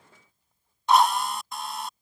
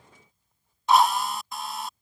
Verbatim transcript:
(no speech)